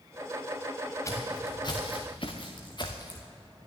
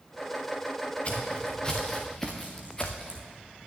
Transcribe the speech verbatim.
(no speech)